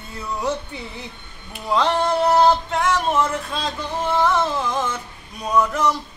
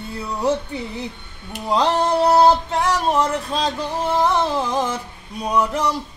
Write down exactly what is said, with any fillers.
Yopi, boa, pé, mor, khagor, morom.